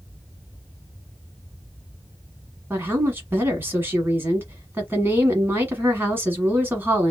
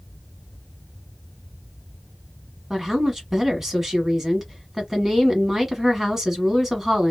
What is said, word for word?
But how much better, so she reasoned, that the name and might of her house as rulers of Holland